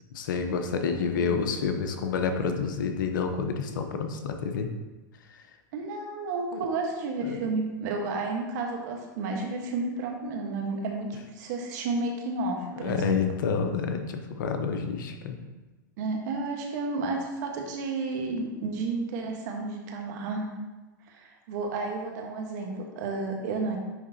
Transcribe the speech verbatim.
Você gostaria de ver os filmes como ele é produzido e não quando eles estão prontos na T V? Não, não, eu gosto de ver filme. Eu, aí, no caso, eu gosto mais de ver filme próprio mesmo. É, é muito difícil assistir um making of, por É, exemplo. então, né? Tipo, qual é a logística? É, eu acho que é mais o fato de, de interação, de estar lá. Vou, aí eu vou dar um exemplo. Ah, eu não